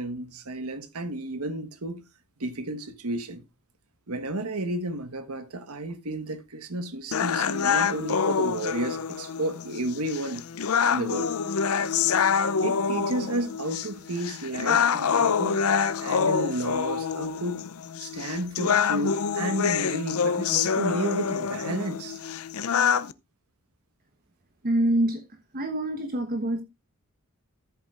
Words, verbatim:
silence, and even through difficult situation. Whenever I read the Mahabharata, I feel that Krishna's wisdom is not only for the warriors, it's for everyone Do in I the world. move like It teaches us how to sour? face Am life, I how old to like handle old loss, how to folks? stand for Do I truth and move any belief, but how to live with closer? balance. Am I And I want to talk about